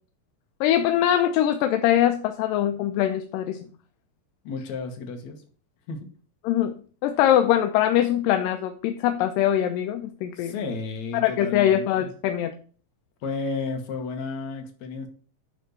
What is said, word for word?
Oye, pues me da mucho gusto que te hayas pasado un cumpleaños padrísimo. Muchas gracias. Ujú. Está bueno, para mí es un planazo. Pizza, paseo y amigos, está increíble. Sí, Para que se haya estado totalmente. genial. Fue, fue buena experiencia.